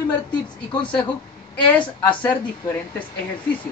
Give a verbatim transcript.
primer tips y consejo es hacer diferentes ejercicios.